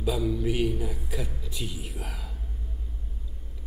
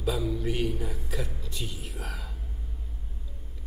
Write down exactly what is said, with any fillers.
Bambina cattiva.